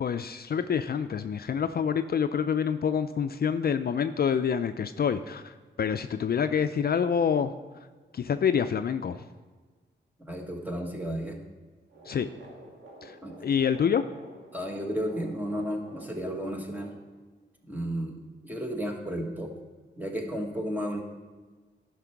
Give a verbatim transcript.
Pues lo que te dije antes, mi género favorito yo creo que viene un poco en función del momento del día en el que estoy. Pero si te tuviera que decir algo, quizá te diría flamenco. ¿A ti te gusta la música de qué? Sí. ¿Y el tuyo? Ah, yo creo que no, no, no, no sería algo nacional. Mm, yo creo que iríamos por el pop, ya que es como un poco más